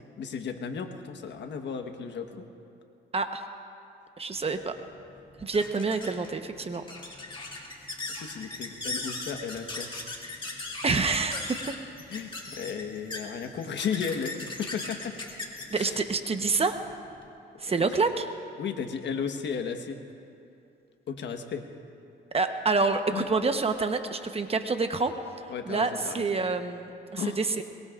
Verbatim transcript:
Mais c'est vietnamien, pourtant ça n'a rien à voir avec le Japon. Ah, je savais pas. Vietnamien est inventé, effectivement. En plus, il écrit L O K L A K. Elle n'a rien compris, elle. Je t'ai dit ça? C'est Loclac? Oui, t'as dit L O C L A C. Aucun respect. Alors, écoute-moi bien sur internet, je te fais une capture d'écran. Ouais, là, c'est euh, D C.